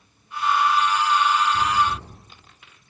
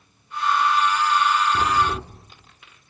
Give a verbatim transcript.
(no speech)